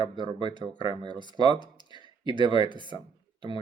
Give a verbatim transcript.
Треба робити окремий розклад і дивитися. Тому